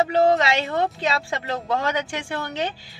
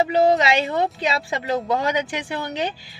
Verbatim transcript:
सब लोग, I hope कि आप सब लोग बहुत अच्छे से होंगे।